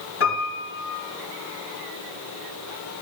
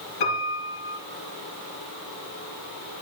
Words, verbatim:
(no speech)